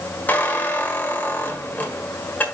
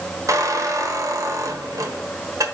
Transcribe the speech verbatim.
(no speech)